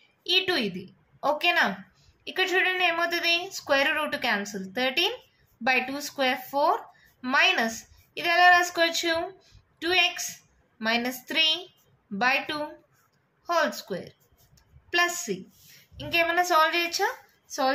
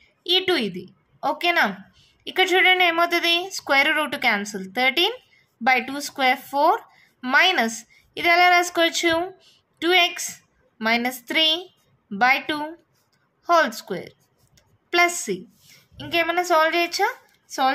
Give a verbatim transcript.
ఈ టూ ఇది ఓకేనా. ఇక్కడ చూడండి ఏమవుతుంది, square root cancel, thirteen by two square four minus ఇది ఎలా రాసుకోవచ్చు, two X minus three by two whole square plus C. ఇంకేమైనా సాల్వ్ చేయొచ్చా, సాల్వ్